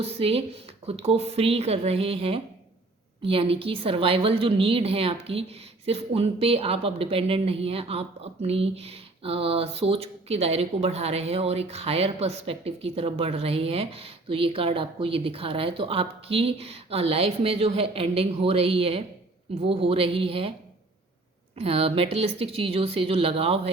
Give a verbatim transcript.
से खुद को फ्री कर रहे हैं, यानी कि सर्वाइवल जो नीड है आपकी, सिर्फ उन पे आप अब डिपेंडेंट नहीं हैं, आप अपनी आ, सोच के दायरे को बढ़ा रहे हैं और एक हायर पर्सपेक्टिव की तरफ बढ़ रहे हैं। तो ये कार्ड आपको ये दिखा रहा है। तो आपकी लाइफ में जो है एंडिंग हो रही है वो हो रही है मेटलिस्टिक चीज़ों से जो लगाव है